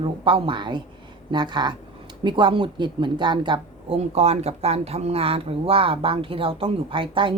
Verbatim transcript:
ลุเป้าหมายนะคะมีความหงุดหงิดเหมือนกันกับองค์กรกับการทำงานหรือว่าบางทีเราต้องอยู่ภายใต้